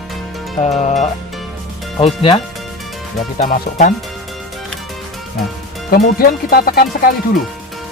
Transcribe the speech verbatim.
uh, hostnya ya, kita masukkan. Nah kemudian kita tekan sekali dulu.